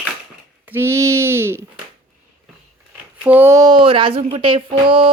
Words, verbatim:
three four अजून कुठे four